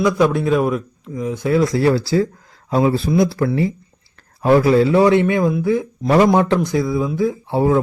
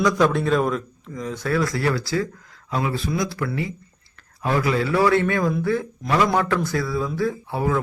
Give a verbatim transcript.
சுன்னத் அப்படிங்கிற ஒரு செயலை செய்ய வச்சு அவங்களுக்கு சுன்னத் பண்ணி அவர்களை எல்லோரையுமே வந்து மத மாற்றம் செய்தது வந்து அவரோட